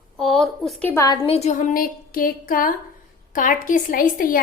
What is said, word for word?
और उसके बाद में जो हमने केक का काट के स्लाइस तैयार